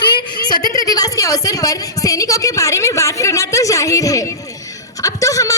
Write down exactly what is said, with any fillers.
स्वतंत्र दिवस के अवसर पर सैनिकों के बारे में बात करना तो जाहिर है। अब तो हम